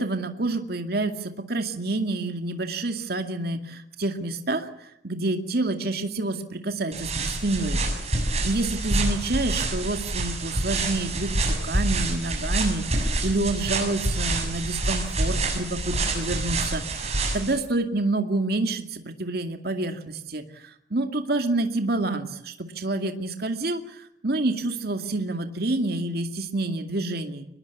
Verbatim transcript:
этого на коже появляются покраснения или небольшие ссадины в тех местах, где тело чаще всего соприкасается с простыней. Если ты замечаешь, что родственнику сложнее двигать руками или ногами, или он жалуется на дискомфорт при попытке повернуться, тогда стоит немного уменьшить сопротивление поверхности. Но тут важно найти баланс, чтобы человек не скользил, но и не чувствовал сильного трения или стеснения движений.